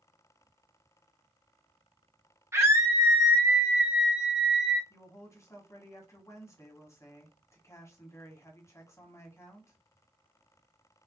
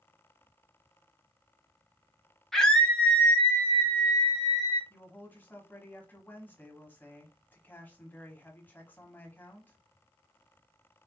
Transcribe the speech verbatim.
You will hold yourself ready after Wednesday, we'll say, to cash some very heavy checks on my account?